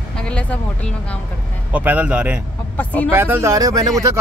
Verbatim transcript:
अगले सब होटल में काम करते हैं और पैदल जा रहे हैं और पसीनों पैदल जा रहे हैं। मैंने पूछा